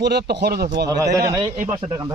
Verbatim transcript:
পর্যাপ্ত খরচ আছে এই পাশে দেখেন।